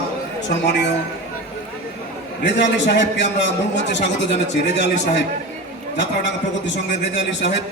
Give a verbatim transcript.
সম্মানীয় রেজা আলী সাহেবকে আমরা মূল মঞ্চে স্বাগত জানাচ্ছি। রেজা আলী সাহেব, যাত্রাডাঙ্গা প্রগতি সংঘের রেজা আলী সাহেব।